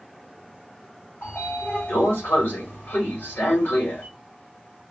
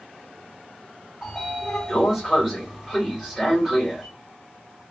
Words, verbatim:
Doors closing. Please stand clear.